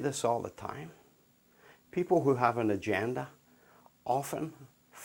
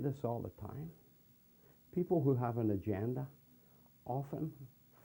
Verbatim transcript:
this all the time. People who have an agenda often